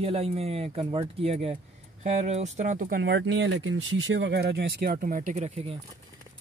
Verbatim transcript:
आई में कन्वर्ट किया गया है। खैर उस तरह तो कन्वर्ट नहीं है, लेकिन शीशे वगैरह जो है इसके ऑटोमेटिक रखे गए हैं।